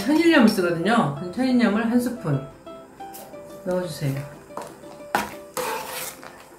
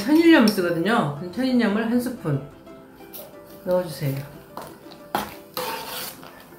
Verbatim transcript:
천일염을 쓰거든요. 천일염을 한 스푼 넣어주세요.